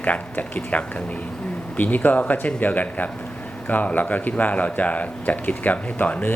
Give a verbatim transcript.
การจัดกิจกรรมครั้งนี้ปีนี้ก็ก็เช่นเดียวกันครับก็เราก็คิดว่าเราจะจัดกิจกรรมให้ต่อเนื่อง